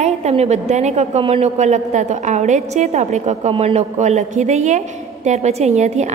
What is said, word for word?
તમને બધાને ક કમળનો ક લખતા તો આવડે જ છે, તો આપણે ક કમળનો ક લખી દઈએ. ત્યાર પછી અહીંયાથી